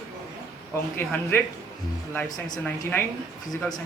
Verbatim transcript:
অঙ্কে hundred, life সায়েন্সে ninety nine, physical science